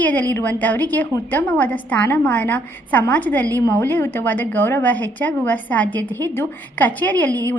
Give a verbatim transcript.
ರಾಜಕೀಯದಲ್ಲಿರುವಂಥವರಿಗೆ ಉತ್ತಮವಾದ ಸ್ಥಾನಮಾನ, ಸಮಾಜದಲ್ಲಿ ಮೌಲ್ಯಯುತವಾದ ಗೌರವ ಹೆಚ್ಚಾಗುವ ಸಾಧ್ಯತೆ ಇದ್ದು, ಕಚೇರಿಯಲ್ಲಿ